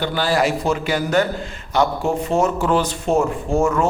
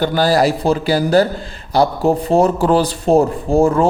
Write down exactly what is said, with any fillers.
करना है। आई फोर के अंदर आपको फोर क्रॉस फोर फोर रो